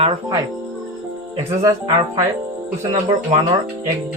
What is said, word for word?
R five. Exercise R five, question number one or